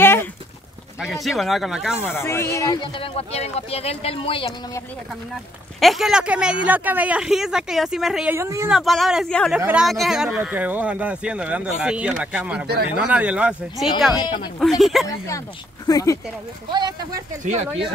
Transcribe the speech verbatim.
Para que sigo andar con la cámara. Sí. Yo te vengo a pie, vengo a pie del, del muelle, a mí no me aflige caminar. Es que lo que me di, lo que me dio risa, que yo sí me reí. Yo ni una palabra decía, solo esperaba que agarrara. Lo que vos andás haciendo, dándole sí. aquí a la cámara, porque no nadie lo hace. Sí, cabrón. Oye, esta fue el que el sí, solo.